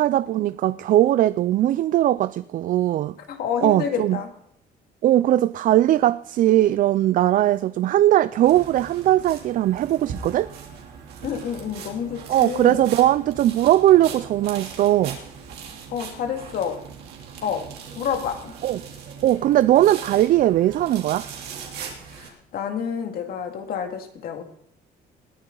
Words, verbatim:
살다 보니까 겨울에 너무 힘들어가지고, 어, 어, 좀, 힘들겠다. 어, 그래서 발리 같이 이런 나라에서 좀 한 달, 겨울에 한 달 살기를 한번 해보고 싶거든? 응, 응, 응, 너무 어, 좋지. 그래서 너한테 좀 물어보려고 전화했어. 어, 잘했어. 어, 물어봐. 어, 어, 근데 너는 발리에 왜 사는 거야? 나는 내가, 너도 알다시피 내가